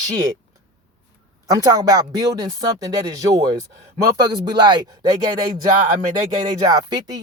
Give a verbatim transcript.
shit. I'm talking about building something that is yours. Motherfuckers be like, they gave their job, I mean, they gave their job fifty